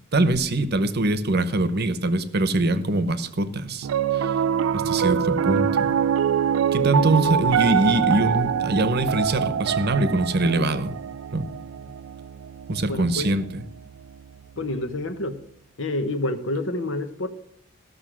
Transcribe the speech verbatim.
Tal vez sí, tal vez tuvieras tu granja de hormigas, tal vez, pero serían como mascotas hasta cierto punto. ¿Qué tanto un, y, y, y un, haya una diferencia razonable con un ser elevado, ¿no? Un ser pues, consciente. Poniendo ese ejemplo, eh, igual con los animales, por